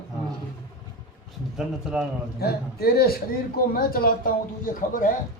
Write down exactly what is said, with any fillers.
हाँ। तेरे शरीर को मैं चलाता हूँ, तुझे खबर है?